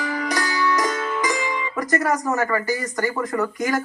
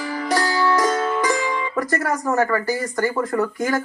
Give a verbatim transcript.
వృశ్చిక రాశిలో ఉన్నటువంటి స్త్రీ పురుషులు కీలక